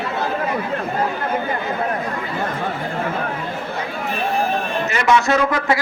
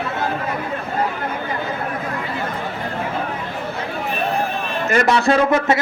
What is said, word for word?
এই বাসের উপর থেকে